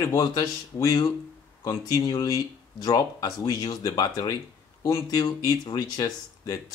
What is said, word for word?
voltage will continually drop as we use the battery until it reaches the